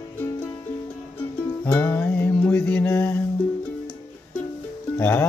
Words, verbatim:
I'm with you now.